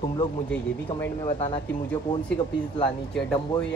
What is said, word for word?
तुम लोग मुझे ये भी कमेंट में बताना कि मुझे कौन सी कपीज लानी चाहिए, डम्बो